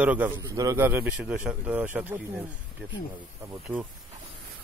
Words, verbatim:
Droga, droga, żeby się do siatki nie pieprzył, albo tu.